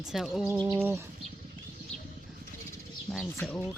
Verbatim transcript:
สะโอบ้านสะโอ